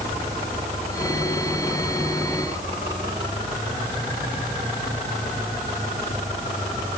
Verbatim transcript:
(no speech)